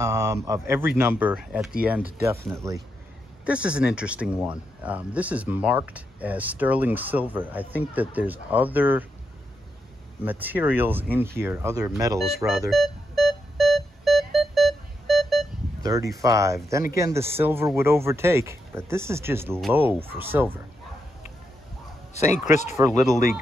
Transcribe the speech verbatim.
um, of every number at the end, definitely. This is an interesting one. Um, this is marked as sterling silver. I think that there's other materials in here, other metals rather. thirty-five. Then again, the silver would overtake, but this is just low for silver. Saint Christopher Little League